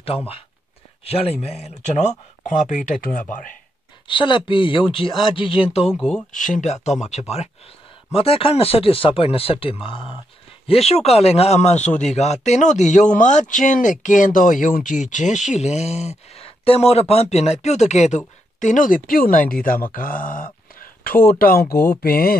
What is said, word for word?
တောင်းပါရလိမ့်မယ်လို့ကျွန်တော်ခွန်အားပေးတိုက်တွန်းရပါတယ်ဆက်လက်ပြီးယုံကြည်အားကြီးခြင်းသုံးကိုရှင်းပြတော့မှာဖြစ်ပါတယ်မာသဲခန်း၂၁စာပိုက်၂၁မှာယေရှုကလည်းငါအမှန်ဆိုသည်ကသင်တို့သည်ယုံမှားခြင်းနှင့်ကင်းသောယုံကြည်ခြင်းရှိလျှင်သင်မောတပန်းပြင်၌ပြုတ်တဲ့ကဲ့သို့သင်တို့သည်ပြုတ်နိုင်သည်သာမကထိုတောင်ကိုပင်